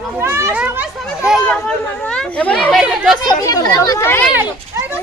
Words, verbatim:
এই আমার মামা এবারে